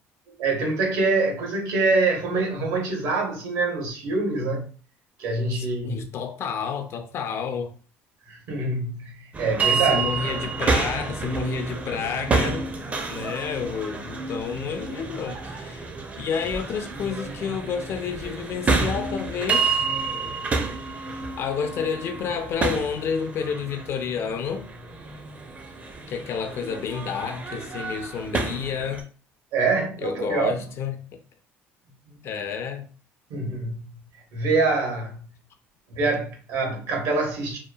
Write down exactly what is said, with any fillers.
É, tem muita que é, coisa que é rom- romantizada, assim, né, nos filmes, né? Que a gente. Total, total. É Se verdade. morria de praga, se morria de praga, né? o- Então, é bom. E aí outras coisas que eu gostaria de vivenciar, talvez. Ah, eu gostaria de ir para para Londres no período vitoriano, que é aquela coisa bem dark, assim, meio sombria. É, pô, Eu que legal. gosto. É. Uhum. Ver a, ver a, a Capela Sistina